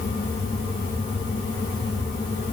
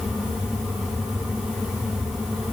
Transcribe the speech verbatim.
(no speech)